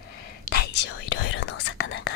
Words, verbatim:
大小いろいろのお魚が